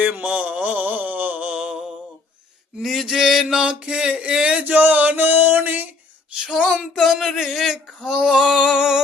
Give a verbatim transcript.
মা নিজে না খেয়ে এ জননী সন্তান রে খাওয়া।